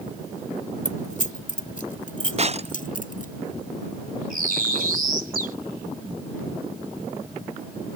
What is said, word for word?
(no speech)